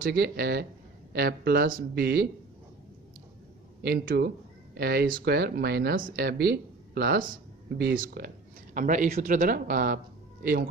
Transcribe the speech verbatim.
হচ্ছে কি এ এ plus B into A square minus A B plus B square. আমরা এই সূত্র দ্বারা এই